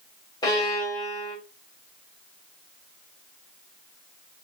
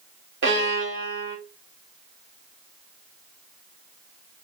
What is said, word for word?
(no speech)